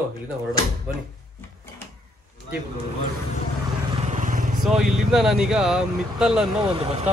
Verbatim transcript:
ಇಲ್ಲಿಂದ ಹೊರಡೋದು ಬನ್ನಿ. ಸೊ ಇಲ್ಲಿಂದ ನಾನೀಗ ಮಿತ್ತಲ್ ಅನ್ನೋ ಒಂದು ಬಸ್ ಸ್ಟಾಪ್